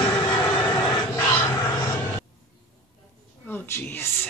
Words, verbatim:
Oh, jeez.